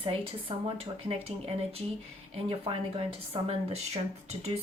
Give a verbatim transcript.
say to someone, to a connecting energy, and you're finally going to summon the strength to do